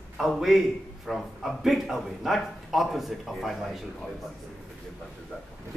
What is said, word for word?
away from, a bit away, not opposite of financial policy.